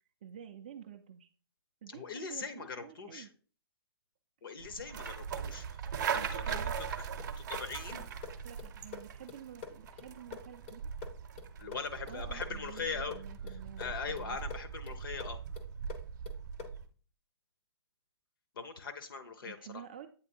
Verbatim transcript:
إزاي، إزاي ما جرّبتوش؟ إزاي هو إيه اللي كلت إزاي ما وصفات حلوة جرّبتوش؟ حلوة؟ هو إيه اللي إزاي ما جرّبتوش؟ أنتم أنتم أنتم طبيعيين؟ طيب يعني بتحب الملوخ بتحب الملوخية بالكوسة؟ وأنا باحب أنا باحب باحب الملوخية الملوخية أوي. بالناس آآ بالموز. أيوه، أنا باحب الملوخية آه. باموت في حاجة اسمها الملوخية بصراحة. بتحبها أوي؟